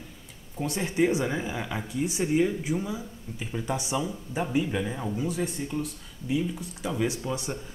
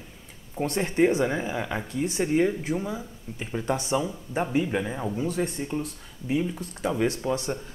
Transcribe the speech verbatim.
Com certeza, né? Aqui seria de uma interpretação da Bíblia, né? Alguns versículos bíblicos que talvez possa